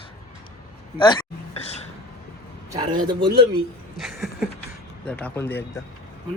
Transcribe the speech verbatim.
चार वेळा तर बोललो मी. टाकून दे एकदा.